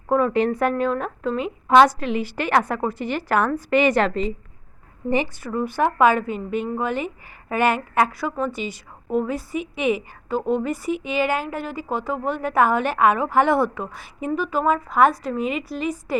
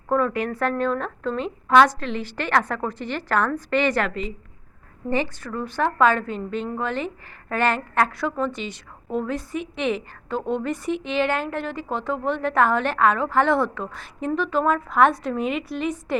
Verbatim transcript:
কোনো টেনশন নিও না, তুমি ফার্স্ট লিস্টেই আশা করছি যে চান্স পেয়ে যাবে। Next Rusha Parvin, Bengali, rank একশো পঁচিশ, ওবিসি এ। তো ওবিসি এ র্যাঙ্কটা যদি কত বলতে তাহলে আরও ভালো হতো, কিন্তু তোমার ফার্স্ট মেরিট লিস্টে